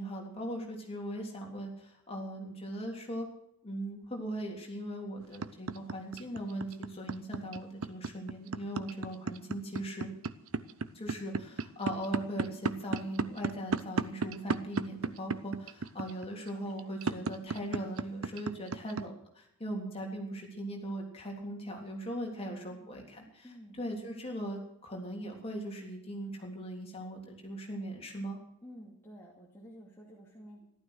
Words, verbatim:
好的，包括说，其实我也想问，呃，你觉得说，嗯，会不会也是因为我的这个环境的问题，所影响到我的这个睡眠？因为我这个环境其实，就是，呃，偶尔会有一些噪音，外在的噪音是无法避免的。包括，呃，有的时候我会觉得太热了，有的时候又觉得太冷了。因为我们家并不是天天都会开空调，有时候会开，有时候不会开。嗯。对，就是这个可能也会就是一定程度的影响我的这个睡眠，是吗？嗯，对，我觉得就是说这个睡眠